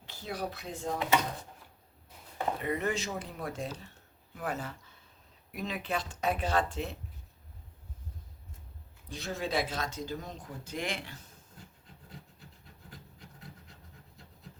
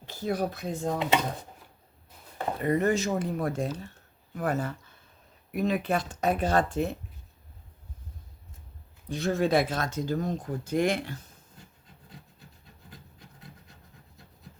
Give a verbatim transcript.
qui représente le joli modèle. Voilà, une carte à gratter. Je vais la gratter de mon côté.